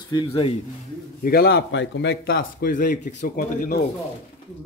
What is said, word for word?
filhos aí. Diga lá, pai, como é que tá as coisas aí? O que, que o senhor conta Oi, de novo? Pessoal.